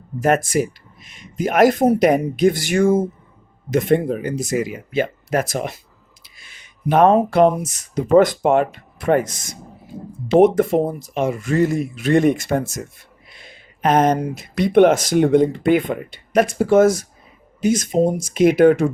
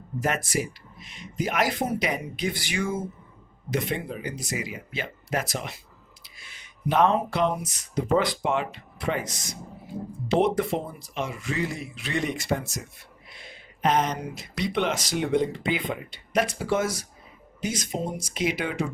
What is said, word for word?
That's it. The iPhone ten gives you the finger in this area. Yeah, that's all. Now comes the worst part, price. Both the phones are really, really expensive. And people are still willing to pay for it. That's because these phones cater to